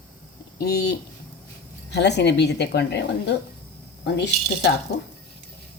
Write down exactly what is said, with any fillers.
ಈ ಹಲಸಿನ ಬೀಜ ತೆಕ್ಕೊಂಡ್ರೆ ಒಂದು ಒಂದಿಷ್ಟು ಸಾಕು.